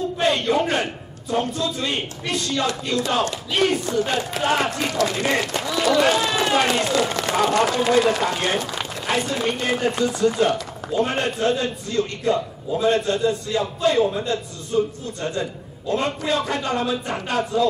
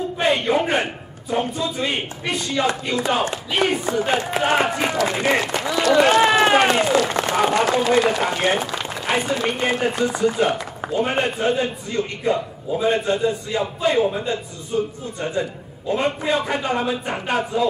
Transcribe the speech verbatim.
不被容忍，种族主义必须要丢到历史的垃圾桶里面。我们不管你是法华工会的党员，还是明年的支持者，我们的责任只有一个，我们的责任是要对我们的子孙负责任。我们不要看到他们长大之后。